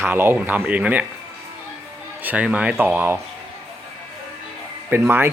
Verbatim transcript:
ขาล้อผมทำเองนะเนี่ยใช้ไม้ต่อเอาเป็นไม้